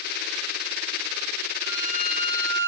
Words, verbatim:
(no speech)